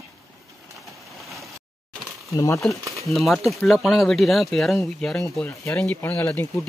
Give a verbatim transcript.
இந்த மரத்தில் இந்த மரத்தை ஃபுல்லாக பனங்காய் வெட்டிட்டேன். இப்போ இறங்கி இறங்க போகிறேன். இறங்கி பனங்காய் எல்லாத்தையும் கூட்டி